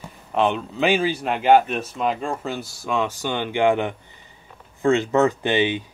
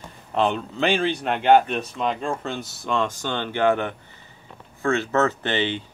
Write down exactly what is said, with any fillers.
Uh, main reason I got this, my girlfriend's uh, son got a, for his birthday,